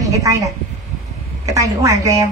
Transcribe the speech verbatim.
cái tay này, cái tay nữ hoàng cho em.